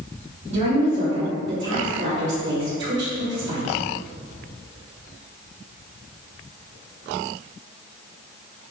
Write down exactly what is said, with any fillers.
During Mazorca, the tax ladder stakes twitched with spite.